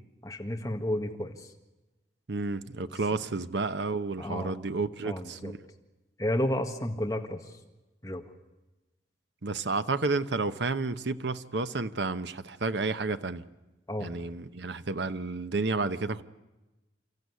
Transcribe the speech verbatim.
عشان نفهم ال أو بي كويس. امم كلاسز بقى والحوارات اه دي اه اوبجكتس. بالظبط. هي لغة أصلا كلها كلاس جافا. بس اعتقد انت لو فاهم سي بلس بلس انت مش هتحتاج اي حاجة تانية. اه يعني يعني هتبقى الدنيا بعد كده